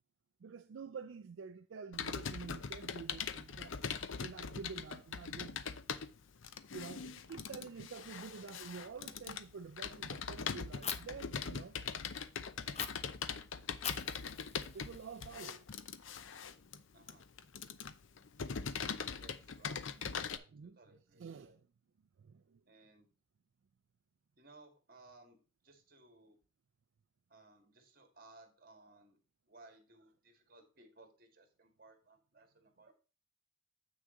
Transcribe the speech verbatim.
Because nobody is there to tell you that you need them, you need them, you're not good enough, you're not good enough. You know, keep telling yourself you're good enough and you're always thankful for the blessings that come to your life. Then, you know, it will all follow. Yes, right. And you know, um, just to um, just to add on, why do difficult people teach us important lesson about?